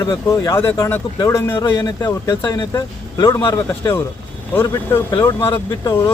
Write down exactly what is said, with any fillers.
ಮಾಡಬೇಕು. ಯಾವುದೇ ಕಾರಣಕ್ಕೂ ಪ್ಲೈವುಡ್ ಅಂಗಡಿಯವರು ಏನೈತೆ ಅವ್ರ ಕೆಲಸ ಏನೈತೆ ಪ್ಲೈವುಡ್ ಮಾರಬೇಕಷ್ಟೇ. ಅವರು ಅವ್ರು ಬಿಟ್ಟು ಪ್ಲೈವುಡ್ ಮಾರೋದು ಬಿಟ್ಟು ಅವರು